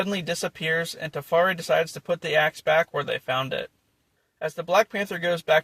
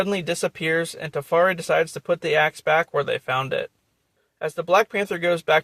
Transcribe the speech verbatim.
suddenly disappears, and Tafari decides to put the axe back where they found it. As the Black Panther goes back